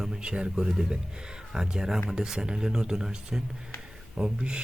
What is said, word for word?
Comment share করে দেবেন। আর যারা আমাদের চ্যানেলে নতুন আসছেন অবশ্যই